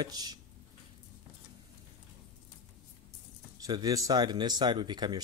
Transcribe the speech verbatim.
So this side and this side would become your